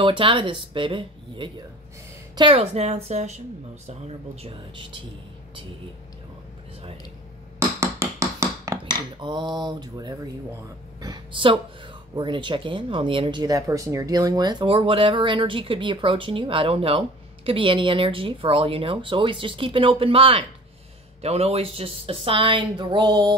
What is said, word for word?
What time it is, baby? Yeah, yeah. Tarot's now in session. Most Honorable Judge T. T. presiding. We can all do whatever you want. So, we're going to check in on the energy of that person you're dealing with, or whatever energy could be approaching you. I don't know. Could be any energy, for all you know. So, always just keep an open mind. Don't always just assign the role